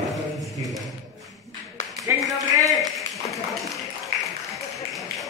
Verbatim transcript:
Dzień dobry!